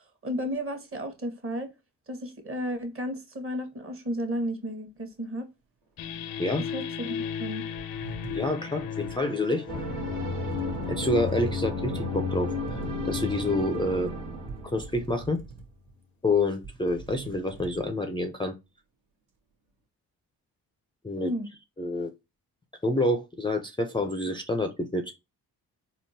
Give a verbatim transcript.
Und bei mir war es ja auch der Fall, dass ich äh, ganz zu Weihnachten auch schon sehr lange nicht mehr gegessen habe. Ja? Das heißt zurückkommen. Ja, klar, auf jeden Fall, wieso nicht? Hätte ich sogar ehrlich gesagt richtig Bock drauf, dass wir die so äh, knusprig machen. Und äh, ich weiß nicht, mit was man die so einmarinieren kann. Mit Hm. äh, Knoblauch, Salz, Pfeffer und so diese Standardgewürze.